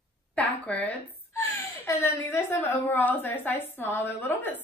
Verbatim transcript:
backwards. And then these are some overalls. They're size small. They're a little bit